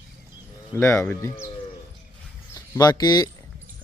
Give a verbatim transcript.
ਲਿਆ ਵੀਰ ਜੀ। ਬਾਕੀ